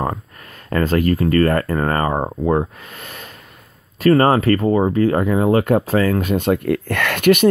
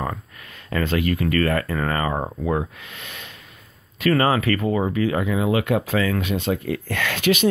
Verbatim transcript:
on. And it's like you can do that in an hour, where two non-people are, are going to look up things, and it's like, it, just